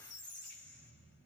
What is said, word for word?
(no speech)